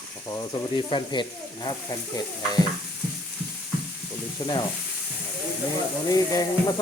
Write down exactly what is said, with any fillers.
ขอสวัสดีแฟนเพจนะครับแฟนเพจในโพลิชแนลนี่ตรงนี้แกงมา